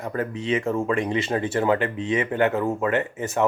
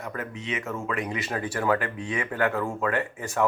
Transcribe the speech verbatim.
આપણે બીએ કરવું પડે ઇંગ્લિશના ટીચર માટે, બીએ પહેલાં કરવું પડે. એ સાવ